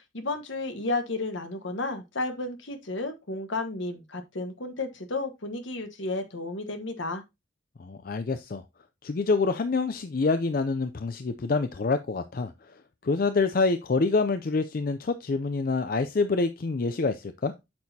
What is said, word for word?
이번 주의 이야기를 나누거나 짧은 퀴즈, 공감 밈 같은 콘텐츠도 분위기 유지에 도움이 됩니다. 어, 알겠어. 주기적으로 한 명씩 이야기 나누는 방식이 부담이 덜할 것 같아. 교사들 사이 거리감을 줄일 수 있는 첫 질문이나 아이스 브레이킹 예시가 있을까?